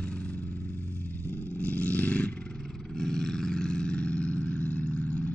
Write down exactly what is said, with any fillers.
(no speech)